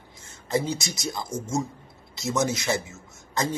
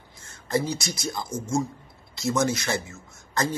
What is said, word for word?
an yi titi a Ogun kimanin sha biyu, an yi